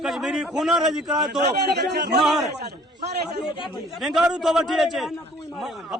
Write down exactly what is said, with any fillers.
कश्मीरी खूना रजी करा तो मार नेंगारू तो वठी अचे